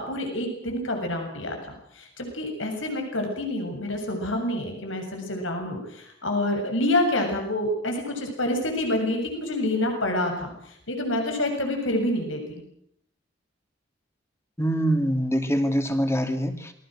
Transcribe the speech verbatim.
पूरे एक दिन का विराम लिया था। जबकि ऐसे मैं करती नहीं हूँ, मेरा स्वभाव नहीं है कि मैं इस तरह से विराम लूँ। और लिया क्या था, वो ऐसी कुछ इस परिस्थिति बन गई थी कि मुझे लेना पड़ा था, नहीं तो मैं तो शायद कभी फिर भी नहीं लेती। हुँ, देखिए मुझे समझ आ रही है।